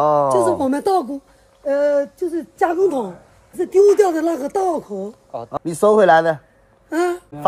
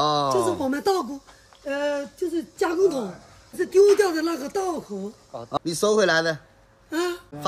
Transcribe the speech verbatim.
哦，就是我们稻谷，呃，就是加工桶是丢掉的那个稻壳。哦，你收回来的？啊。